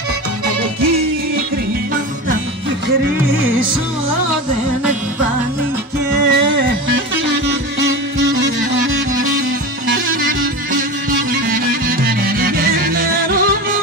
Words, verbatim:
Kikri mantan kikri sodenek panike